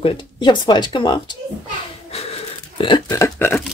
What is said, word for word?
Gut, ich hab's falsch gemacht.